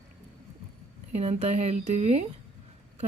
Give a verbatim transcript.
ಏನಂತ ಹೇಳ್ತೀವಿ